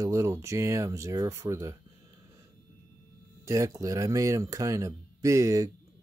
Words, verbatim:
The little jams there for the deck lid. I made them kind of big